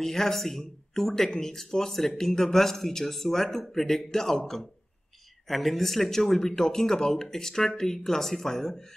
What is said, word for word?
We have seen two techniques for selecting the best features so as to predict the outcome. And in this lecture, we'll be talking about extra tree classifier